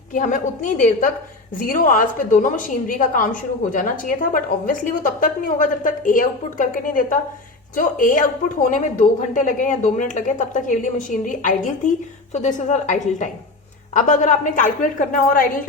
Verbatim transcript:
कि हमें उतनी देर तक जीरो आवर्स पे दोनों मशीनरी का काम शुरू हो जाना चाहिए था, बट ऑब्वियसली वो तब तक नहीं होगा जब तक ए आउटपुट करके नहीं देता। जो ए आउटपुट होने में दो घंटे लगे या दो मिनट लगे तब तक ये वाली मशीनरी आइडल थी, so this is our idle time. अब अगर आपने कैलकुलेट करना है और आइडल